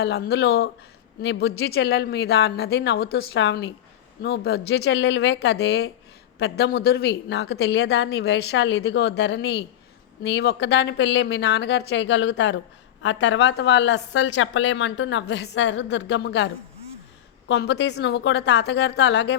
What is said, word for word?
అందులో నీ బుజ్జి చెల్లెల మీద అన్నది నవ్వుతూ శ్రావణి. నువ్వు బుజ్జి చెల్లెలివే కదే, పెద్ద ముదురువి, నాకు తెలియదా నీ వేషాలు? ఇదిగో ధరణి, నీ ఒక్కదాని పెళ్ళి మీ నాన్నగారు చేయగలుగుతారు, ఆ తర్వాత వాళ్ళు అస్సలు చెప్పలేమంటూ నవ్వేశారు దుర్గమ్మ గారు. కొంప తీసి నువ్వు కూడా తాతగారితో అలాగే